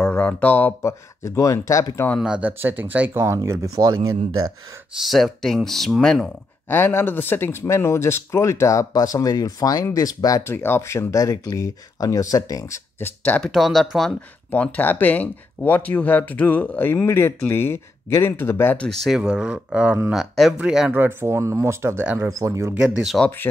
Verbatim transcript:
or on top, just go and tap it on uh, that settings icon. You'll be falling in the settings menu. And under the settings menu, just scroll it up. Uh, somewhere you'll find this battery option directly on your settings. Just tap it on that one. Upon tapping, what you have to do, uh, immediately get into the battery saver on uh, every Android phone. Most of the Android phone, you'll get this option.